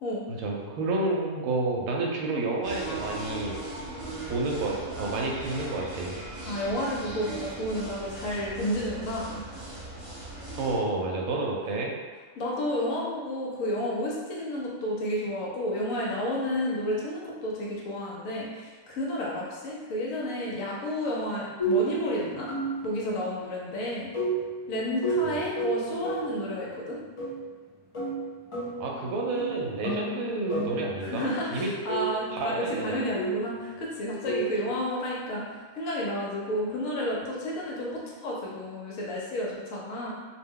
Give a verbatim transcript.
어. 맞아. 그런 거, 나는 주로 영화에서 많이 보는 것 같아. 어, 많이 듣는 것 같아. 아, 영화를 보고 뭔가 좋은 음악을 잘 건지는구나. 어, 어, 맞아. 너는 어때? 나도 영화 보고 그 영화 오에스티 듣는 것도 되게 좋아하고 영화에 나오는 노래 듣는 것도 되게 좋아하는데 그 노래 알아 혹시? 그 예전에 야구 영화 머니볼이었나? 거기서 나온 노래인데 렌카의 더 쇼라는 노래가 있거든? 아, 그거는 레전드 노래 아닌가? 이미 아, 다 나 알지? 역시 당연히 않나? 아는구나. 그치, 갑자기 그 영화 하니까 생각이 나가지고 그 노래가 또 최근에 좀 꽂혀가지고 요새 날씨가 좋잖아.